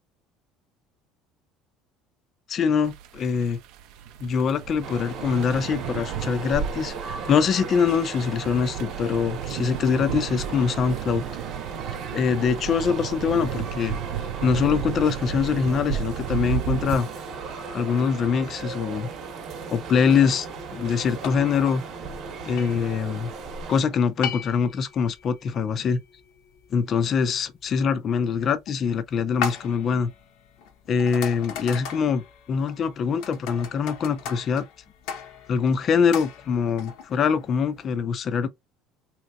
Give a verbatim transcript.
Sí, no. eh, yo a la que le podría recomendar así para escuchar gratis, no sé si tiene anuncios, si les son esto, pero sí sé que es gratis, es como SoundCloud. Eh, de hecho, eso es bastante bueno porque no solo encuentra las canciones originales, sino que también encuentra algunos remixes o, o playlists de cierto género, eh, cosa que no puede encontrar en otras como Spotify o así. Entonces, sí se la recomiendo, es gratis y la calidad de la música es muy buena. Eh, y así como una última pregunta para no quedarme con la curiosidad, ¿algún género como fuera de lo común que le gustaría